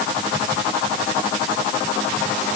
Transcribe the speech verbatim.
(no speech)